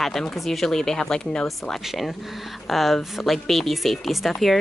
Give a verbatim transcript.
at them because usually they have like no selection of like baby safety stuff here.